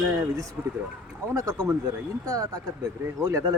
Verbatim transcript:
ವಿಧಿಸ್ಬಿಟ್ಟಿದ್ರು, ಅವನ್ನ ಕರ್ಕೊಂಬಂದಿದ್ದಾರೆ. ಇಂಥ ತಾಕತ್ ಬೇಕ್ರಿ. ಹೋಗ್ಲಿ ಅದೆಲ್ಲ